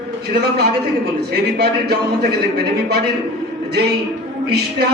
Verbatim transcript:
সেটা তো আমরা আগে থেকে বলেছি। এবি পার্টির জন্ম থেকে দেখবেন এবি পার্টির যেই ইশতেহার